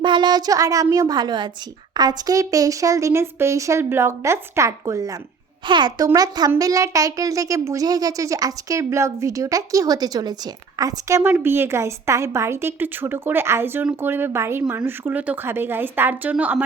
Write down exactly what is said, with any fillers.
ভালো আছো আর আমিও ভালো আছি। আজকে এই স্পেশাল দিনে স্পেশাল ব্লগটা স্টার্ট করলাম। হ্যাঁ, তোমরা থাম্বনেল আর টাইটেল থেকে বুঝে গেছো যে আজকের ব্লগ ভিডিওটা কি হতে চলেছে। আজকে আমার বিয়ে গাইস, তাই বাড়িতে একটু ছোট করে আয়োজন করবে, বাড়ির মানুষগুলো তো খাবে গাইস, তার জন্য আমার